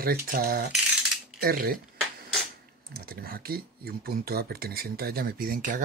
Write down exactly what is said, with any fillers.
recta R, la tenemos aquí, y un punto A perteneciente a ella, me piden que haga